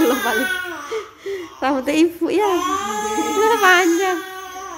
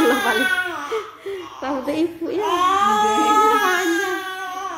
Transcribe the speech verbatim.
Lo balik. Rambutnya ibu ya. Panjang.